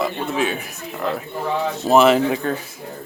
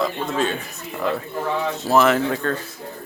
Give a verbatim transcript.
with a beer or wine, liquor.